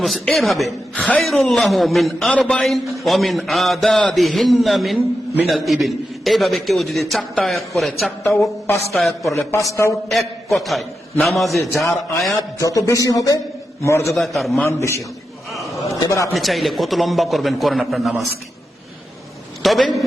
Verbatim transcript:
এভাবে খায়রুল্লাহু মিন আরবাইন ওয়া মিন আদাদিহিন্না মিন মিনাল ইবিল, এইভাবে কেউ যদি চারটা আয়াত পড়ে চারটা উট, পাঁচটা আয়াত পড়লে পাঁচটা উট, এক কথায় নামাজে যার আয়াত যত বেশি হবে মর্যাদায় তার মান বেশি হবে। এবার আপনি চাইলে কত লম্বা করবেন করেন আপনার নামাজকে, তবে